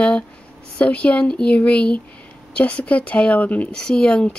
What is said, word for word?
Sohyun, Yuri, Jessica Taeyong, Soo Young